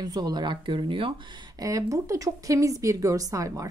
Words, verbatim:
mevzu olarak görünüyor. Burada çok temiz bir görsel var.